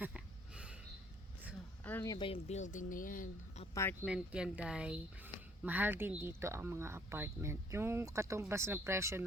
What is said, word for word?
So, alam niyo ba yung building na yan? Apartment yan, day. Mahal din dito ang mga apartment. Yung katumbas ng presyo